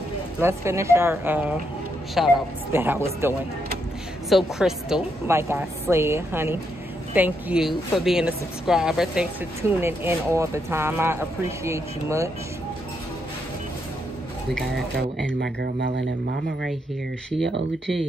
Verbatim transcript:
let's finish our uh, shout outs that I was doing. So Crystal, like I said, honey, thank you for being a subscriber. Thanks for tuning in all the time. I appreciate you much. We gotta throw in my girl Melon and Mama right here. She a O G.